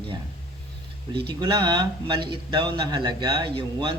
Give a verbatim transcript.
Yan. Ulitin ko lang ha, maliit daw na halaga yung one